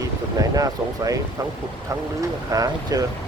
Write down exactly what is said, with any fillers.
จุดไหนน่าสงสัยทั้งขุดทั้งลื้อหาให้เจอ